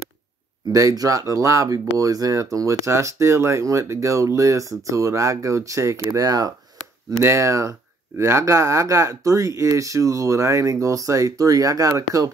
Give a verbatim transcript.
they dropped the Lobby Boys anthem, which I still ain't went to go listen to it. I go check it out. Now, I got I got three issues with it. I ain't even gonna say three. I got a couple